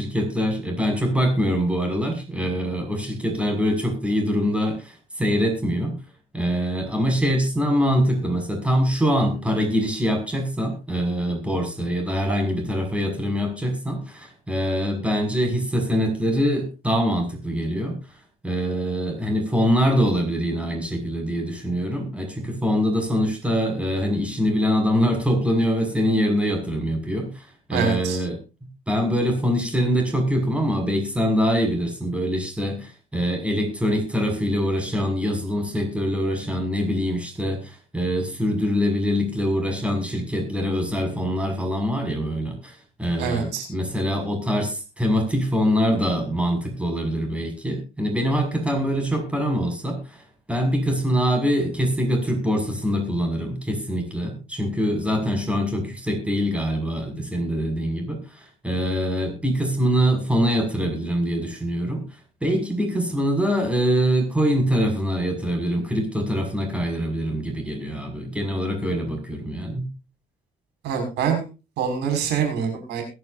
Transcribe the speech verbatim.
şirketler, e, ben çok bakmıyorum bu aralar. E, o şirketler böyle çok da iyi durumda seyretmiyor. E, ama şey açısından mantıklı. Mesela tam şu an para girişi yapacaksan e, borsaya ya da herhangi bir tarafa yatırım yapacaksan e, bence hisse senetleri daha mantıklı geliyor. E, hani fonlar da olabilir yine aynı şekilde diye düşünüyorum. E, çünkü fonda da sonuçta e, hani işini bilen adamlar toplanıyor ve senin yerine yatırım yapıyor. E, Evet. Ben böyle fon işlerinde çok yokum ama belki sen daha iyi bilirsin. Böyle işte e, elektronik tarafıyla uğraşan, yazılım sektörüyle uğraşan, ne bileyim işte e, sürdürülebilirlikle uğraşan şirketlere özel fonlar falan var ya böyle. E, Evet. Mesela o tarz tematik fonlar da mantıklı olabilir belki. Hani benim hakikaten böyle çok param olsa ben bir kısmını abi kesinlikle Türk borsasında kullanırım. Kesinlikle. Çünkü zaten şu an çok yüksek değil galiba senin de dediğin gibi. Ee, bir kısmını fona yatırabilirim diye düşünüyorum. Belki bir kısmını da e, coin tarafına yatırabilirim. Kripto tarafına kaydırabilirim gibi geliyor abi. Genel olarak öyle bakıyorum yani. Abi ben fonları sevmiyorum. Ben